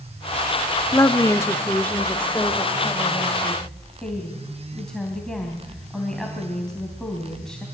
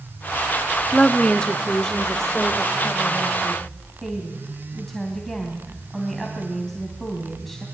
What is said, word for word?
Lovely interfusions of silver-coloured rushes, fading, returned again on the upper leaves of the foliage.